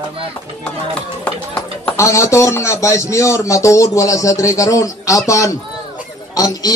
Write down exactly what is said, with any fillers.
Ang aton Vice Mayor matuod wala sa dre karon apan ang